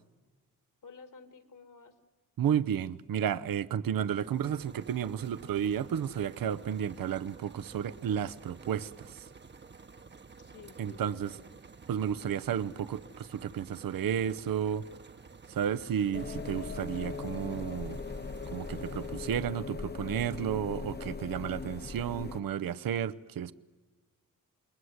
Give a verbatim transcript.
Hola Santi, ¿cómo vas? Muy bien, mira, eh, continuando la conversación que teníamos el otro día, pues nos había quedado pendiente hablar un poco sobre las propuestas. Sí, Entonces, pues me gustaría saber un poco, pues tú qué piensas sobre eso, ¿sabes? Si, si te gustaría como, como que te propusieran o tú proponerlo, o qué te llama la atención, cómo debería ser, ¿quieres?